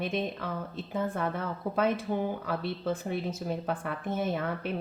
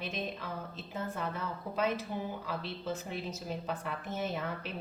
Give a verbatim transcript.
मेरे इतना ज़्यादा ऑक्यूपाइड हूँ। अभी पर्सनल रीडिंग्स जो मेरे पास आती हैं यहाँ पे